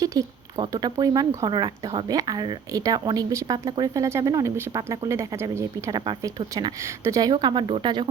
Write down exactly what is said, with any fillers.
ঠিক কতটা পরিমাণ ঘন রাখতে হবে। আর এটা অনেক বেশি পাতলা করে ফেলা যাবে না, অনেক বেশি পাতলা করলে দেখা যাবে যে পিঠাটা পারফেক্ট হচ্ছে না। তো যাই হোক, আমার ডোটা যখন